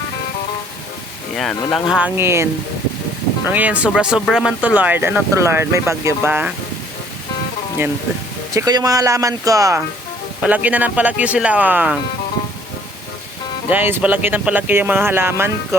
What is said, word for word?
Yan, walang hangin. Pero ngayon, sobra-sobra man to, Lord. Ano to, Lord? May bagyo ba? Yan. Check ko yung mga laman ko. Palaki na ng palaki sila, oh. Guys, palaki ng palaki yung mga halaman ko.